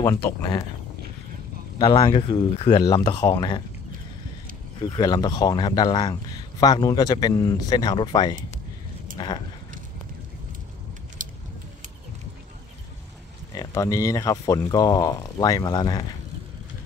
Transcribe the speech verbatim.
ตะวันตกนะฮะด้านล่างก็คือเขื่อนลำตะคองนะฮะคือเขื่อนลำตะคองนะครับด้านล่างฝากนู้นก็จะเป็นเส้นทางรถไฟนะฮะเนี่ยตอนนี้นะครับฝนก็ไล่มาแล้วนะฮะ